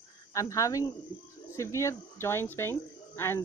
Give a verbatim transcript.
I'm having severe joint pain and